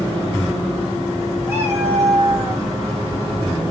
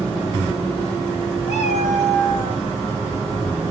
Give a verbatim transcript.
(no speech)